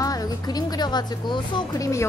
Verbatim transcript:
여기 그림 그려가지고 수호 그림이